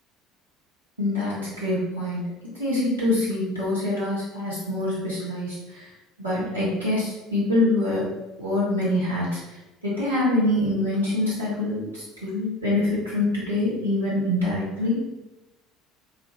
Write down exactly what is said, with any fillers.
That's great point. It's easy to see those eras as more specialized, but I guess people were wore many hats. Did they have any inventions that will still benefit from today, even indirectly?